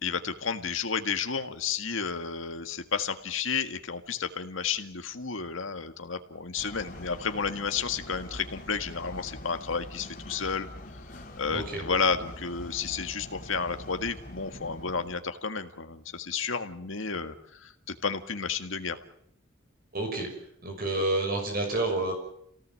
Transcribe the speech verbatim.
et il va te prendre des jours et des jours si, heu, c'est pas simplifié et qu'en plus tu as pas une machine de fou, heu, là, heu, tu en as pour une semaine. Mais après bon, l'animation, c'est quand même très complexe. Généralement, c'est pas un travail qui se fait tout seul. Heu, OK. voilà, donc heu, si c'est juste pour faire la trois D, bon, faut un bon ordinateur quand même, quoi, ça c'est sûr, mais heu, peut-être pas non plus une machine de guerre. OK, donc heu, l'ordinateur, heu